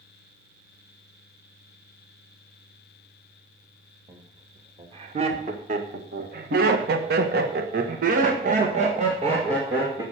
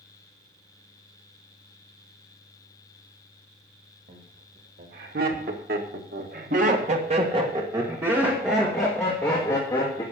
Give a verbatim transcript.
(no speech)